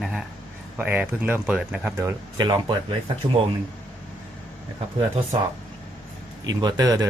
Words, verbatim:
นะฮะเพราะแอร์เพิ่งเริ่มเปิดนะครับเดี๋ยวจะลองเปิดไว้สักชั่วโมงหนึ่งนะครับเพื่อทดสอบอินเวอร์เตอร์เดิม